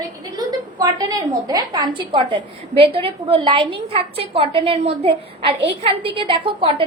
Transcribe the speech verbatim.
এগুলো তো কটনের মধ্যে, কাঞ্চি কটন, ভেতরে পুরো লাইনিং থাকছে কটনের মধ্যে। আর এইখান থেকে দেখো কটন